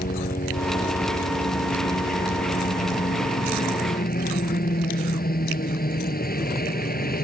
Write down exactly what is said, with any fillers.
(no speech)